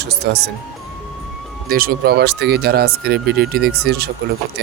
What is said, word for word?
সুস্থ আছেন। দেশ ও প্রবাস থেকে যারা আজকের এই ভিডিওটি দেখছেন সকলের প্রতি